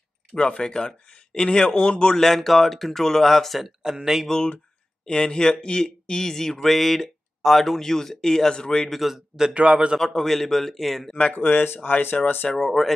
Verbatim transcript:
graphic card. In here, onboard LAN card controller, I have set enabled. And here, e easy RAID. I don't use A as RAID because the drivers are not available in macOS, High Sierra, Sierra, or